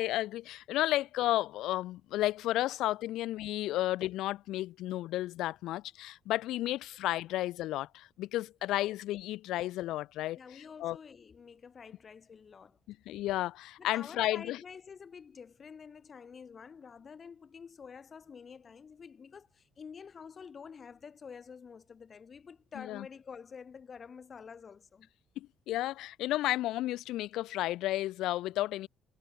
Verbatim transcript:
I agree. You know, like uh, um, like for us South Indian, we uh, did not make noodles that much, but we made fried rice a lot because rice we eat rice a lot, right? Yeah, we Uh, also e- make a fried rice with a lot. yeah, But and our fried. fried rice is a bit different than the Chinese one. Rather than putting soya sauce many a times, if we because Indian household don't have that soya sauce most of the times, we put Yeah. turmeric also and the garam masalas also. Yeah, you know, my mom used to make a fried rice uh, without any.